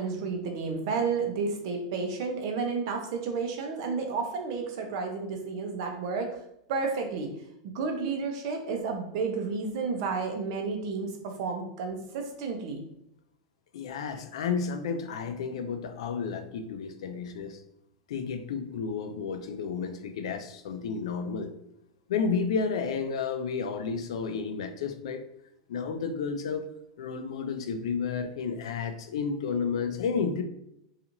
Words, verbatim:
read the game well, they stay patient even in tough situations, and they often make surprising decisions that work perfectly. Good leadership is a big reason why many teams perform consistently. Yes, and sometimes I think about the, how lucky today's generation is. They get to grow up watching the women's cricket as something normal. When we were younger, we hardly saw any matches, but now the girls have role models everywhere in ads, in tournaments, and in